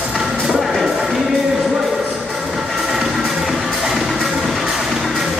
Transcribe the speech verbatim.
Second is White.